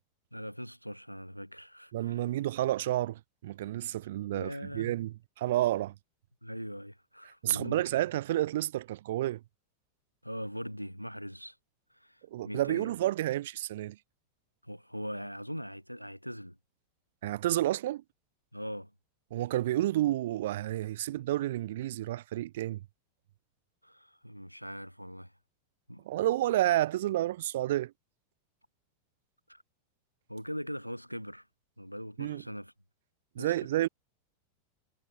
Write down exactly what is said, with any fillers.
لما ميدو حلق شعره ما كان لسه في ال... في البيان حلق اقرع. بس خد بالك ساعتها فرقه ليستر كانت قويه. ده بيقولوا فاردي هيمشي السنه دي. هيعتزل اصلا. هما كانوا بيقولوا ده هيسيب الدوري الانجليزي راح فريق تاني. ولا هو ولا هيعتزل ولا هيروح السعوديه. مم. زي زي